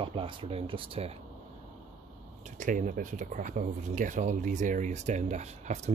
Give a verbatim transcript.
shot blaster down just to to clean a bit of the crap out of it and get all these areas down that have to